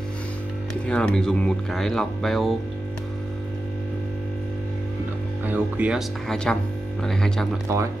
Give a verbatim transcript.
Tiếp theo là mình dùng một cái lọc Bio i o Q S hai trăm, loại này hai trăm loại to đấy.